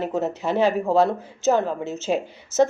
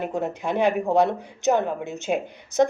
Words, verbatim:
ધ્યાને આવ્યું હોવાનું જાણવા મળ્યું છે.